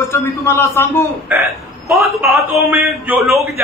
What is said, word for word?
गोष्ट मी तुम्हाला सांगू, बहुत बातों में जो लोग